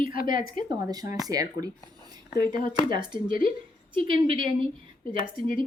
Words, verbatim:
কী খাবে আজকে তোমাদের সঙ্গে শেয়ার করি। তো এটা হচ্ছে জাস্টিন জেরির চিকেন বিরিয়ানি। তো জাস্টিন জেরি